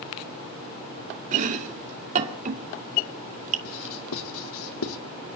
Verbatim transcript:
(no speech)